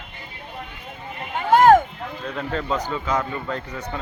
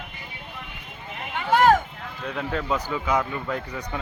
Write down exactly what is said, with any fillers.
లేదంటే బస్సులు కార్లు బైక్ వేసుకొని